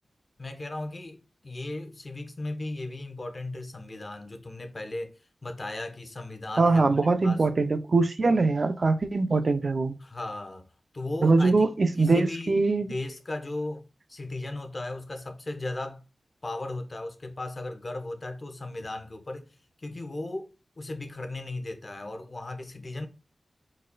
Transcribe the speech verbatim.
मैं कह रहा हूँ कि ये सिविक्स में भी ये भी इम्पोर्टेंट है, संविधान जो तुमने पहले बताया कि संविधान हाँ है हाँ, हमारे बहुत पास। इंपॉर्टेंट है, क्रूशियल है यार, काफी इंपॉर्टेंट है वो। हाँ, तो वो समझ आई लो, थिंक इस किसी भी देश की। देश का जो सिटीजन होता है उसका सबसे ज्यादा पावर होता है, उसके पास अगर गर्व होता है तो संविधान के ऊपर, क्योंकि वो उसे बिखरने नहीं देता है और वहाँ के सिटीजन